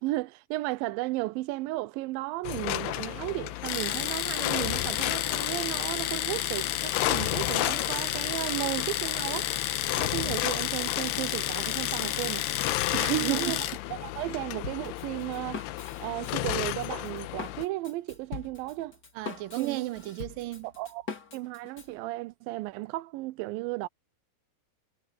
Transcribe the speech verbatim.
Nhưng mà thật ra nhiều khi xem mấy bộ phim đó mình bị não bị xong mình thấy nó hay, mình cảm thấy nó hay á, nó nó cuốn hút từ cái tình tiết của nó qua cái, ơ, logic của nó á. Có cái nhiều khi em xem xem phim tình cảm cũng không vào cung. Giống như mới xem một cái bộ phim, ơ, ờ, Khi cuộc đời cho bạn quả quýt ấy, không biết chị có xem phim đó chưa? À, chị có nghe Phim nhưng mà chị chưa xem. Trời ơi, phim hay lắm chị ơi, em xem mà em khóc, kiểu như, đỏ